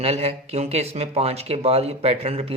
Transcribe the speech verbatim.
है क्योंकि इसमें पाँच के बाद ये पैटर्न रिपीट